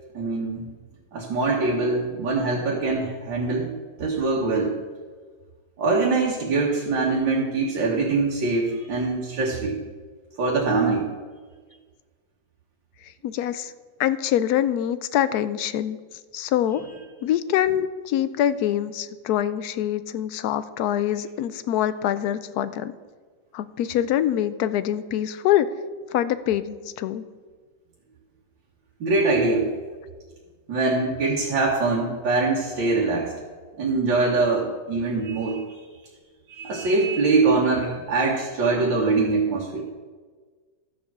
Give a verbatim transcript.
I mean, a small table, one helper can handle this work well. Organized gifts management keeps everything safe and stress free for the family. Yes, and children needs the attention. So we can keep the games, drawing sheets and soft toys and small puzzles for them. Happy children make the wedding peaceful for the parents too. Great idea. When kids have fun, parents stay relaxed and enjoy the event more. A safe play corner adds joy to the wedding atmosphere.